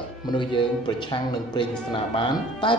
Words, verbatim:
មនុស្សយើងប្រឆាំងនឹងព្រេងស្នាបានតែ